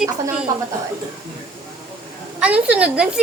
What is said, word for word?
Ako na ang papatawad. Anong sunod?